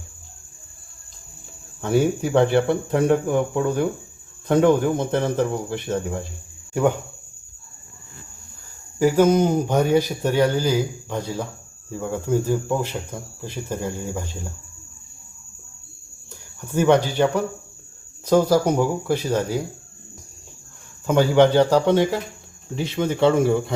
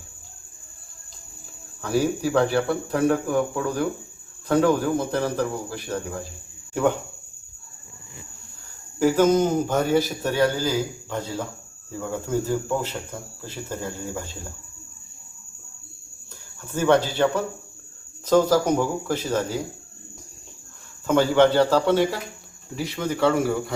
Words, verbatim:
आणि ती भाजी आपण थंड पडू देऊ, थंड होऊ देऊ, मग त्यानंतर बघू कशी झाली भाजी. हे बघ एकदम भारी अशी तरी आलेली आहे भाजीला. हे बघा तुम्ही ते पाहू शकता कशी तरी आलेली भाजीला. आता ती भाजीची आपण चव चाकून बघू कशी झाली. थांबा ही भाजी आता आपण एका डिशमध्ये काढून घेऊ.